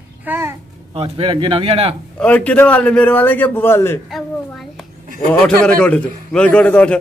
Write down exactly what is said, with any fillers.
हाँ। अच्छा फिर अगे नवी आना ओए किदे वाले मेरे वाले के अब्बू वाले अब्बू वाले उठ मेरे गोडे तो मेरे गोडे तो उठ